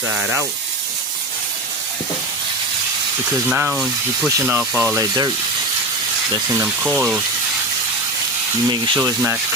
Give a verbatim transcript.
side out, because now you're pushing off all that dirt that's in them coils. You're making sure it's not